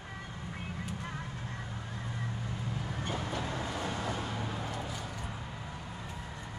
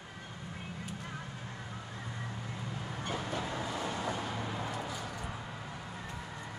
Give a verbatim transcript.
(no speech)